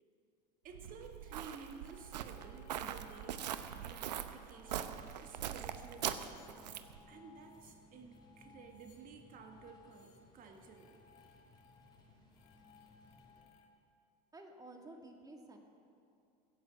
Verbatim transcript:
It's like cleaning the soul every day with application of spiritual water. And that's incredibly countercultural. And also deeply sad.